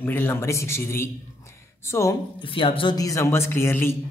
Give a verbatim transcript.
Middle number is sixty-three. So if you observe these numbers clearly,